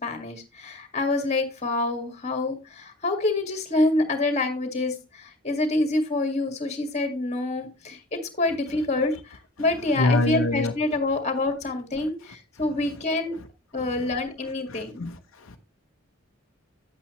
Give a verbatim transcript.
Spanish. I was like, wow, how how can you just learn other languages? Is it easy for you? So she said, no, it's quite difficult. But yeah, if Yeah, we are yeah, yeah. passionate about about something, so we can uh, learn anything.